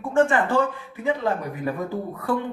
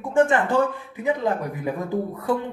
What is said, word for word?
Cũng đơn giản thôi. Thứ nhất là bởi vì là Vertu không